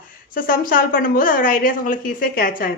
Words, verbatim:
So some solve பண்ணும்போது அதோட ideas உங்களுக்கு ஈஸியாக கேட்ச் ஆகிடும்.